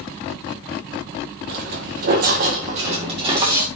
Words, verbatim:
(no speech)